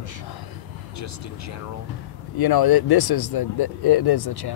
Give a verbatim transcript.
Just in general? You know, it, this is the, it is the challenge.